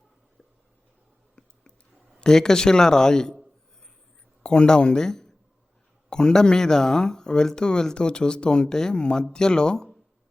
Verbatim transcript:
ఏకశిల రాయి కొండ ఉంది. కొండ మీద వెళ్తూ వెళ్తూ చూస్తూ ఉంటే మధ్యలో